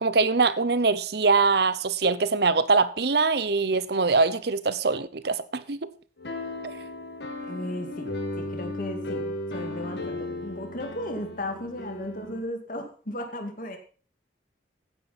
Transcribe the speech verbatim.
como que hay una, una energía social que se me agota la pila y es como de, ay, ya quiero estar sola en mi casa. Eh, sí, sí, creo que sí. Soy demasiado. Creo que está funcionando entonces esto para poder